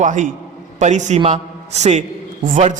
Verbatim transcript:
वाही परिसीमा से वर्जित